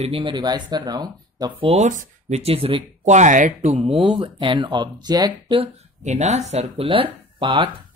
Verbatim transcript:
फिर भी मैं रिवाइज कर रहा हूं, the force which is required to move an object in a circular path